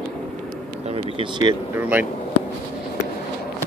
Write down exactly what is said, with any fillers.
I don't know if you can see it. Never mind.